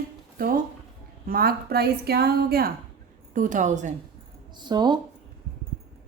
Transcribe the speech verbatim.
तो mark price क्या हो गया टू थाउजेंड। सो